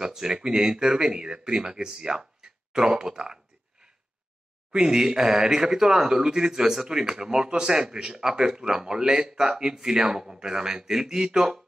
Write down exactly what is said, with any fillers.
situazione, quindi ad intervenire prima che sia troppo tardi. Quindi eh, ricapitolando, l'utilizzo del Saturimetro è molto semplice: apertura a molletta, infiliamo completamente il dito,